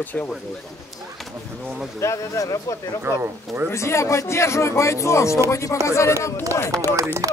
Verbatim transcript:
Друзья, поддерживаем бойцов, чтобы они показали нам бой.